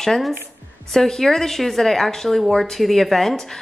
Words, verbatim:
options. So here are the shoes that I actually wore to the event.